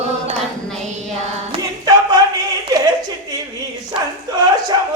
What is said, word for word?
కన్నయ్య ఇంత పని చేసితివి సంతోషము